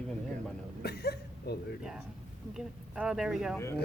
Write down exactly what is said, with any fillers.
Even in my notes. Oh, there it is. Yeah. Get it. Oh, there we go.